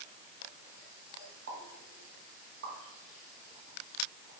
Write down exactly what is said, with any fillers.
(no speech)